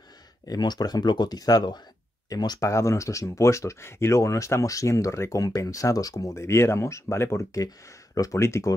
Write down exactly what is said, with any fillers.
hemos, por ejemplo, cotizado, hemos pagado nuestros impuestos y luego no estamos siendo recompensados como debiéramos, ¿vale? Porque los políticos